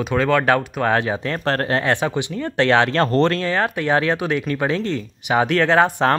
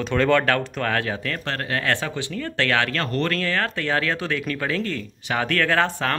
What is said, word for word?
तो थोड़े बहुत डाउट तो आ जाते हैं, पर ऐसा कुछ नहीं है। तैयारियां हो रही हैं यार, तैयारियां तो देखनी पड़ेंगी। शादी अगर आज शाम